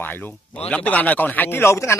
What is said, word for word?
Hoài luôn. Bự lắm tiếng Anh ơi, còn hai ki lô tiếng Anh.